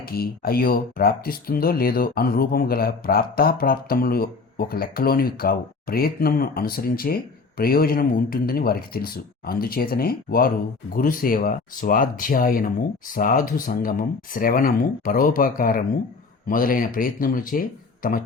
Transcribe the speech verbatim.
అయ్యో ప్రాప్తిస్తుందో లేదో అనురూపము గల ప్రాప్తాప్రాప్తములు ఒక లెక్కలోనివి కావు. ప్రయత్నమును అనుసరించే ప్రయోజనం ఉంటుందని వారికి తెలుసు. అందుచేతనే వారు గురుసేవ, స్వాధ్యాయనము, సాధు సంగమం, శ్రవణము, పరోపకారము మొదలైన ప్రయత్నములచే తమ